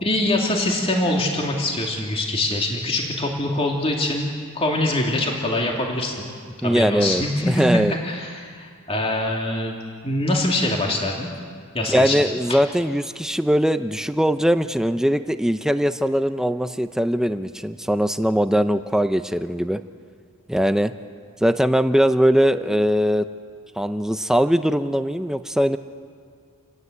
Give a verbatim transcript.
Bir yasa sistemi oluşturmak istiyorsun yüz kişiye. Şimdi küçük bir topluluk olduğu için komünizmi bile çok kolay yapabilirsin. Haberin Yani olsun. evet. Evet. Eee, nasıl bir şeyle başlardın? Yasa için. Yani zaten yüz kişi böyle düşük olacağım için öncelikle ilkel yasaların olması yeterli benim için. Sonrasında modern hukuka geçerim gibi. Yani zaten ben biraz böyle e, tanrısal bir durumda mıyım yoksa hani